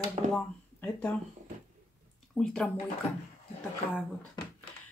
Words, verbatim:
была. Это ультрамойка. Вот такая вот.